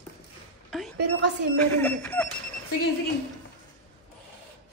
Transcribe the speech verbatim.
Ay. Pero kasi meron... Sige, sige.